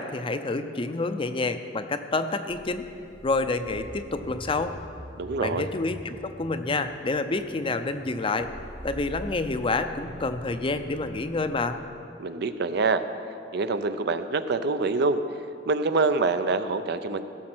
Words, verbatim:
thì hãy thử chuyển hướng nhẹ nhàng bằng cách tóm tắt ý chính, rồi đề nghị tiếp tục lần sau. Đúng Bạn nhớ rồi. chú ý cảm xúc của mình nha, để mà biết khi nào nên dừng lại. Tại vì lắng nghe hiệu quả cũng cần thời gian để mà nghỉ ngơi mà. Mình biết rồi nha. Những cái thông tin của bạn rất là thú vị luôn. Mình cảm ơn bạn đã hỗ trợ cho mình.